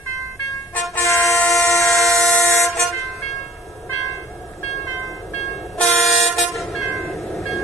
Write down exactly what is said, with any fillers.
(no speech)